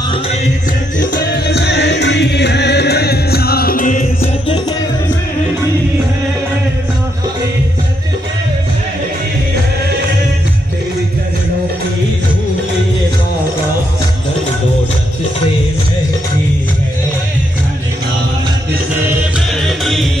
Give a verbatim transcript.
से महकी है, धन दौलत से महकी